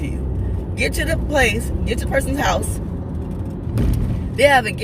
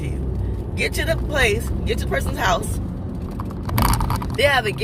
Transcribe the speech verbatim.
you. Get to the place, get to the person's house. They have a